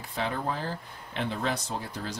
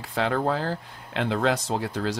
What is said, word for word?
fatter wire, and the rest will get the resistance.